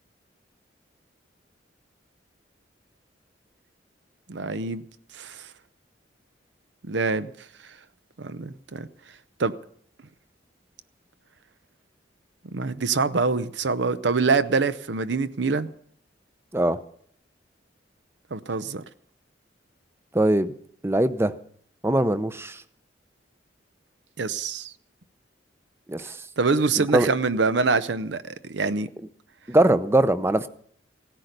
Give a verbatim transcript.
لعيب لاعب. طب ما دي صعبة أوي، دي صعبة أوي. طب اللاعب ده لعب في مدينة ميلان؟ اه. طب بتهزر. طيب اللعيب ده عمر مرموش. يس. يس. طب اصبر، سيبنا طب نخمن بأمانة عشان يعني. جرب جرب مع نفسك.